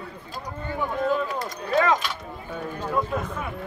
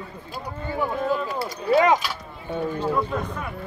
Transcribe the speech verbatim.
Ja!